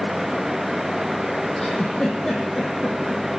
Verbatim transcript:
(no speech)